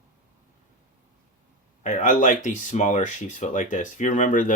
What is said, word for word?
I, I like these smaller sheep's foot like this. If you remember the